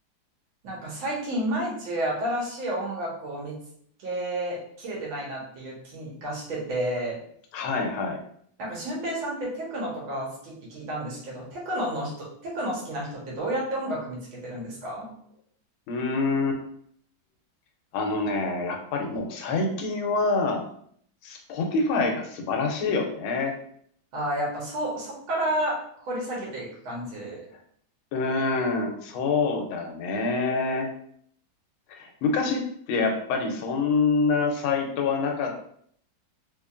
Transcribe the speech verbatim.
なんか最近いまいち新しい音楽を見つけきれてないなっていう気がしてて、はいはい。なんか俊平さんってテクノとか好きって聞いたんですけど、テクノの人、テクノ好きな人ってどうやって音楽見つけてるんですか？うーん。あのね、やっぱりもう最近は、Spotify が素晴らしいよね。ああー、やっぱそう、そっから掘り下げていく感じ。うーん、そうだね。昔ってやっぱりそんなサイトはなかっ